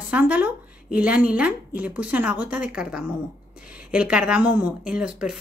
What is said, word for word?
sándalo, ylang ylang, y le puse una gota de cardamomo. El cardamomo en los perfumes